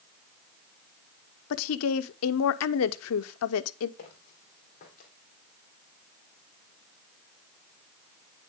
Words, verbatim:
But he gave a more eminent proof of it in